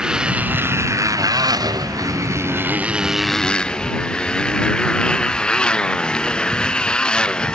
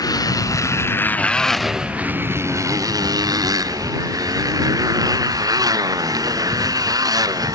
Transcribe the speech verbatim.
(no speech)